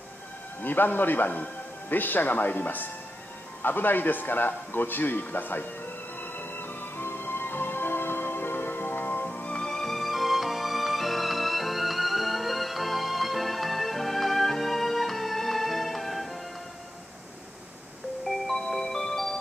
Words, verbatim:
にばん乗り場に列車が参ります。危ないですからご注意ください。